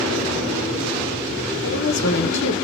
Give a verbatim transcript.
This one in two.